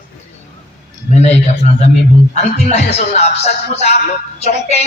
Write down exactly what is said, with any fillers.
Manay ka ng dami bung. Antin na yaso na absat mo sa chongkeng.